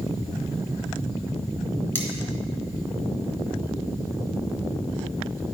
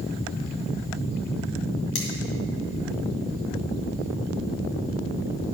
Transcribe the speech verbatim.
(no speech)